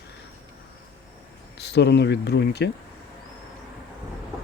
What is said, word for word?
в сторону від бруньки.